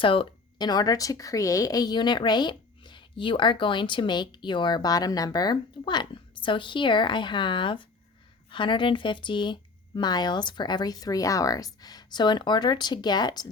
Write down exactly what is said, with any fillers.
So in order to create a unit rate, you are going to make your bottom number one. So here I have one hundred fifty miles for every three hours. So in order to get